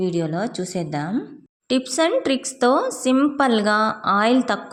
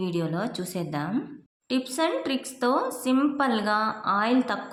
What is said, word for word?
వీడియోలో చూసేద్దాం. Tips and ట్రిక్స్తో సింపుల్గా ఆయిల్ తక్కువ